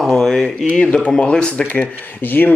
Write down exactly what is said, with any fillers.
і допомогли все-таки їм